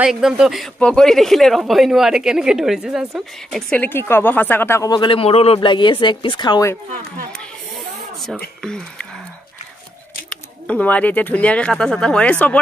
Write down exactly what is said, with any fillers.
একদম তো পকৰি দেখিলে ৰবই নোৱাৰে কেনেকৈ ধৰিছে চাচোন একচুৱেলি কি ক'ব সঁচা কথা ক'ব গ'লে মোৰো লোভ লাগি আছে এক পিচ খাওঁৱে নোৱাৰি এতিয়া ধুনীয়াকৈ কাটা চাটা হয় চব